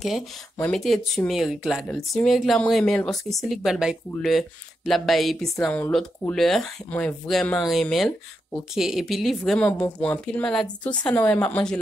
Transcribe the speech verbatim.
OK, moi mettez turmeric là. Le turmeric là moi remel parce que c'est lui qui va le couleur, la bail épice là on l'autre couleur, moi vraiment remel. OK, et puis lui vraiment bon pour un pile maladie tout ça non m'a manger